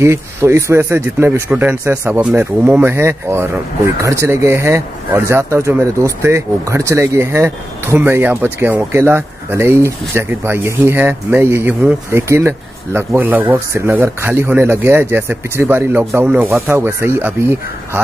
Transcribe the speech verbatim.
की, तो इस वजह से जितने भी स्टूडेंट्स हैं सब अपने रूमों में हैं और कोई घर चले गए हैं और ज्यादातर जो मेरे दोस्त थे वो घर चले गए हैं। तो मैं यहाँ बच गया हूँ अकेला। भले ही जैकेट भाई यही है, मैं यही हूँ, लेकिन लगभग लगभग श्रीनगर खाली होने लग गया है। जैसे पिछली बारी लॉकडाउन में हुआ था वैसे ही अभी